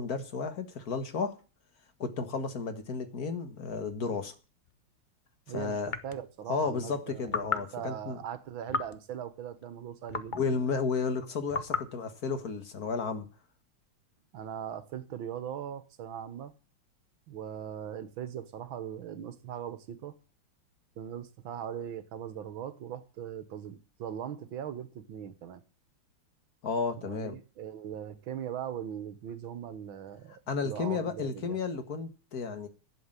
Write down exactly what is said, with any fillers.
درس واحد في خلال شهر كنت مخلص المادتين الاتنين آه، دراسة. ف هي مش محتاجة بصراحة اه بالظبط انك كده اه انت فكانت قعدت تحل امثلة وكده تلاقي الموضوع سهل جدا. والم... والاقتصاد واحصاء كنت مقفله في الثانوية العامة. انا قفلت رياضة في ثانوية عامة، والفيزياء بصراحة نقصت فيها حاجة بسيطة، نقصت فيها حوالي خمس درجات، ورحت تظ- ظلمت فيها وجبت اتنين كمان. اه تمام. فاهمني؟ الكيمياء بقى والانجليزي هما اللي انا طلعوا الكيمياء بقى، جامد الكيمياء يعني. اللي كنت يعني